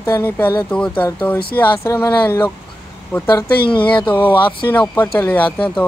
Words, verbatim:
नहीं पहले तो उतर, तो इसी आश्रम में ना इन लोग उतरते ही नहीं है, तो वापसी ना ऊपर चले जाते हैं। तो